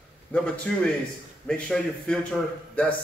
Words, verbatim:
Number two is make sure you filter that